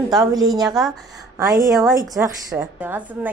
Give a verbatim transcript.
Давлениеға аябай жақсы.